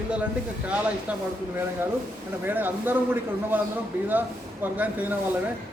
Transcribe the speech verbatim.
పిల్లలంటే ఇంకా చాలా ఇష్టపడుతుంది మేడం గారు. అంటే మేడం అందరం కూడా ఇక్కడ ఉన్న వాళ్ళందరం బీద వర్గానికి చెందిన వాళ్ళమే.